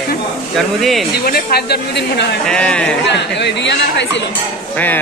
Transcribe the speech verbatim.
জন্মদিন জীবনে ফার্স্ট জন্মদিন মনে হয়। হ্যাঁ ওই রিয়ানা খাইছিল। হ্যাঁ